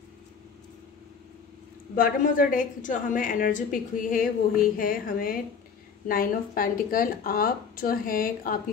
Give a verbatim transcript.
Bottom of the deck जो हमें energy pick हुई है वो ही है हमें नाइन ऑफ पेंटिकल। आप जो है आपकी